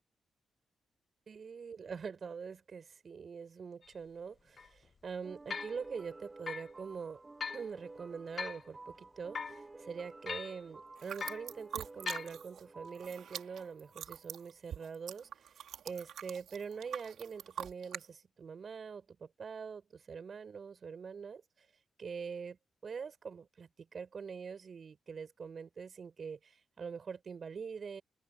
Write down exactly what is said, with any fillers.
Sí, la verdad es que sí, es mucho, ¿no? Am, aquí lo que yo te podría como recomendar a lo mejor poquito sería que mm, a lo mejor intentes como hablar con tu familia, entiendo a lo mejor si son muy cerrados, este, pero no hay alguien en tu familia, no sé si tu mamá o tu papá o tus hermanos o hermanas, que puedas como platicar con ellos y que les comentes sin que a lo mejor te invaliden